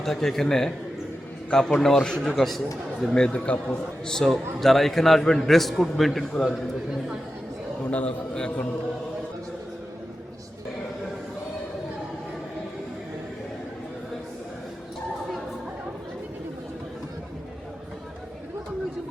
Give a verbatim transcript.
থাকে এখানে কাপড় নেওয়ার সুযোগ আছে, যে মেয়েদের কাপড়। সো যারা এখানে আসবেন ড্রেস কোড মেনটেন করে আসবেন। এখানে ওনারা এখন